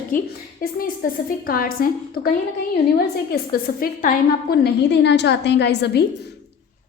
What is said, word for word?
की, इसमें specific cards हैं, तो कहीं ना कहीं यूनिवर्स एक स्पेसिफिक टाइम आपको नहीं देना चाहते हैं गाइज अभी,